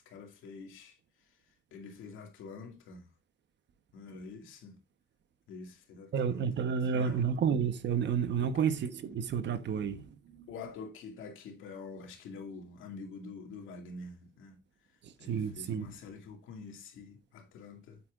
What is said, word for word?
O cara fez... Ele fez Atlanta, não era isso? Isso, fez Eu, Atlanta. então, eu, eu não conheço, eu, eu, eu não conheci esse, esse outro ator aí. O ator que tá aqui, pá, é o- acho que ele é o amigo do, do Wagner, né? Ele Sim, fez uma sim. série que eu conheci, Atlanta.